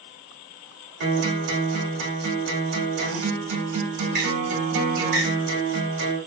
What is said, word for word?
(no speech)